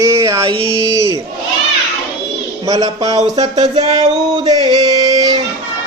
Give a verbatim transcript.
ए आई मला पावसात जाऊ दे.